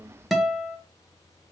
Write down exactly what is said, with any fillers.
(no speech)